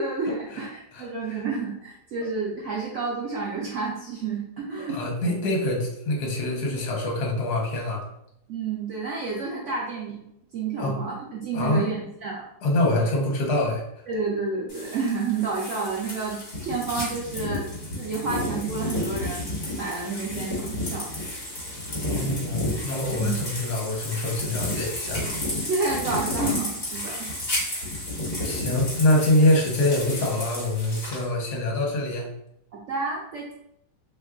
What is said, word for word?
这个可能就是还是高度上有差距。呃，那那个那个其实就是小时候看的动画片了。嗯，对，但是也做成大电影进票哦房，进那个啊院线了。哦，那我还真不知道哎。对对对对对，很搞笑的。那个片方就是自己花钱雇了很多人买了那个现场票。哦，那我完全不知道，我什么时候去了解一下？这很搞笑，是的。行，那今天时间也不早了，我们就先聊到这里。好的，再见。